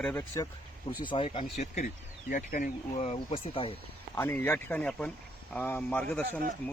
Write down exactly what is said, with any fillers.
पर्यवेक्षक, कृषी सहाय्यक आणि शेतकरी या ठिकाणी उपस्थित आहेत आणि या ठिकाणी आपण मार्गदर्शन